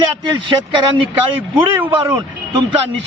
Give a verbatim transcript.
त्यातील शेतकऱ्यांनी काळी गुढी उभारून तुमचा